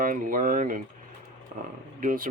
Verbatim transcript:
and learn and uh, doing some